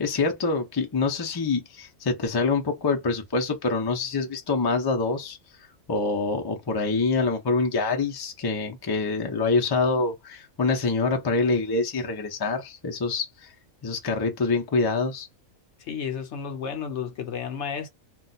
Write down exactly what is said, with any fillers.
Es cierto, que no sé si se te sale un poco del presupuesto, pero no sé si has visto Mazda dos o, o por ahí a lo mejor un Yaris que, que lo haya usado una señora para ir a la iglesia y regresar, esos, esos carritos bien cuidados. Sí, esos son los buenos, los que traían maestro.